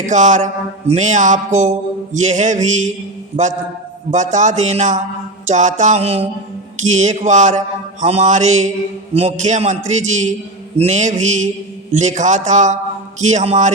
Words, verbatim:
car मैं आपको यह भी बत, बता देना चाहता हूँ कि एक बार हमारे मुख्यमंत्री जी ने भी लिखा था कि हमारे